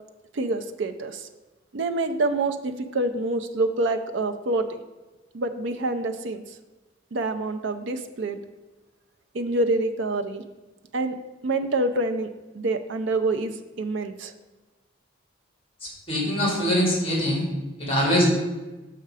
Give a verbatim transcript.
figure skaters. They make the most difficult moves look like uh, floating, but behind the scenes, the amount of discipline, injury recovery, and mental training they undergo is immense. Speaking of figure skating, it always